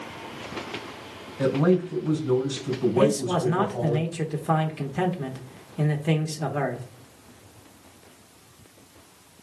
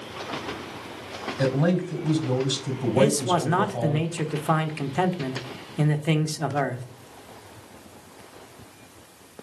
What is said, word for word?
At length it was noticed that the wife was This was not the nature to find contentment in the things of earth.